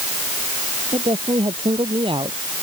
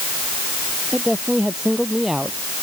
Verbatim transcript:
It definitely had singled me out.